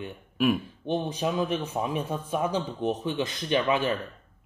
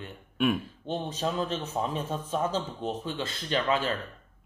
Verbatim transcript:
对，嗯，我想着这个方面他咋的不给我回个十件八件的？